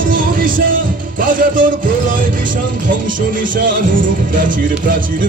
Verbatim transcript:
নিশা বাজা তোর প্রলয় নিশান ধ্বংস নিশান প্রাচীর প্রাচীর